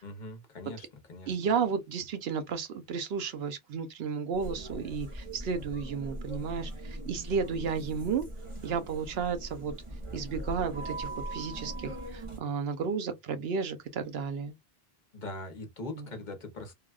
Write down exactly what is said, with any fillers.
Мгм. Вот Конечно, и конечно. я вот действительно прос прислушиваюсь к внутреннему голосу и следую ему, понимаешь? И следуя ему, я, получается, вот избегаю вот этих вот физических, а, нагрузок, пробежек и так далее. Да, и тут, Вот. когда ты прос